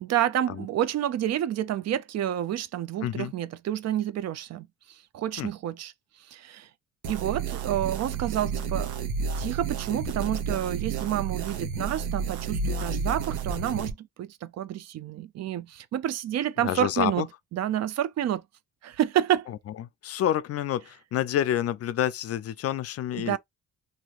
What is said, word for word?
Да, там Там очень много деревьев, где там ветки, э, выше там двух трех Мгм. метров. Ты уже туда не заберешься, хочешь не Хм. хочешь. И вот, э, он сказал, типа: "Тихо". Почему? Потому что если мама увидит нас, там почувствует наш запах, то она может быть такой агрессивной. И мы просидели там Даже сорок минут. запах? Да, на сорок минут. Ого, сорок минут на дереве наблюдать за детенышами Да. и